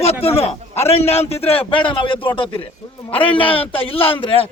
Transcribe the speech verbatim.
ಇವತ್ತು ಅರಣ್ಯ ಅಂತಿದ್ರೆ ಬೇಡ, ನಾವು ಎದ್ದು ಹೊಟ್ಟೋತೀರಿ. ಅರಣ್ಯ ಅಂತ ಇಲ್ಲ ಅಂದ್ರೆ